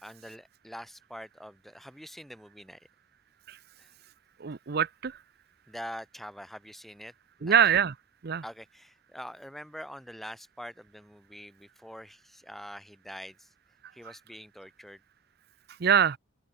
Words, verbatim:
on the l- last part of the. Have you seen the movie na? W- What? The Chava. Have you seen it? Na? Yeah, yeah, yeah. Okay. Uh, remember on the last part of the movie before he, uh, he died, he was being tortured. Yeah,